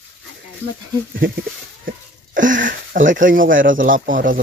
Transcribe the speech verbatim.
อะไรเคยงงไงเราจะรับเรา